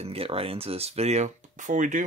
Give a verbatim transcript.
and get right into this video. Before we do,